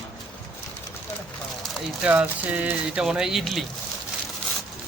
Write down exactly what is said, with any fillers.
এইটা আছে, এটা মনে হয় ইডলি,